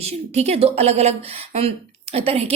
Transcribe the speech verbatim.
ठीक है, दो अलग अलग तरह के